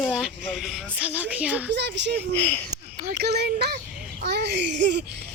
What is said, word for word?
Salak ya. Çok güzel bir şey bu. Arkalarından ay,